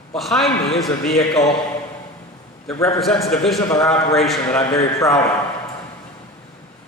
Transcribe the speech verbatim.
Behind me is a vehicle that represents a division of our operation that I'm very proud of.